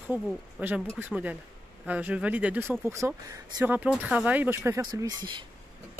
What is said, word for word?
Trop beau, moi j'aime beaucoup ce modèle. Euh, je valide à deux cents pour cent. Sur un plan de travail, moi je préfère celui-ci.